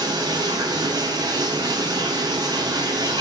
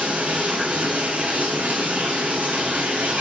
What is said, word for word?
(no speech)